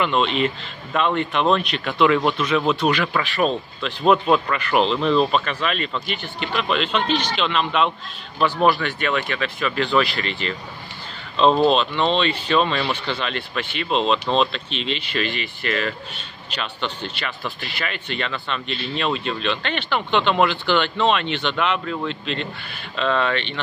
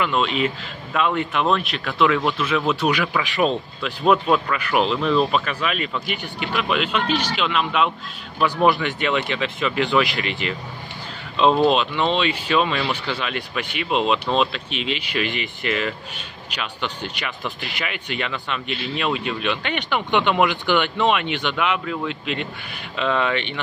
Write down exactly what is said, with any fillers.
и дал талончик, который вот уже вот уже прошел, то есть вот-вот прошел, и мы его показали, фактически, фактически он нам дал возможность сделать это все без очереди. Вот, ну и все, мы ему сказали спасибо. Вот, ну вот такие вещи здесь часто, часто встречаются, я на самом деле не удивлен. Конечно, кто-то может сказать, ну они задабривают перед э,